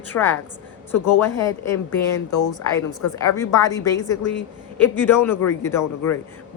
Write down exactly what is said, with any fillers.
tracks to go ahead and ban those items, because everybody basically, if you don't agree, you don't agree.